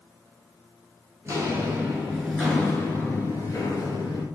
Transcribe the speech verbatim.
(no speech)